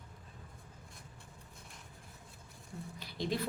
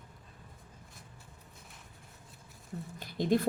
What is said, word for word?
ఇది